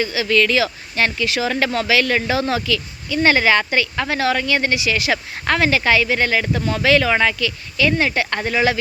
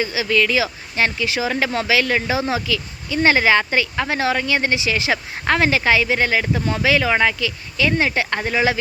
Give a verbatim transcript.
Video ഞാൻ കിഷോറിൻ്റെ മൊബൈലിലുണ്ടോ നോക്കി. ഇന്നലെ രാത്രി അവൻ ഉറങ്ങിയതിന് ശേഷം അവൻ്റെ കൈവിരലെടുത്ത് മൊബൈൽ ഓണാക്കി. എന്നിട്ട് അതിലുള്ള